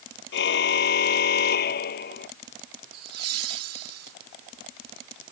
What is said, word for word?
(no speech)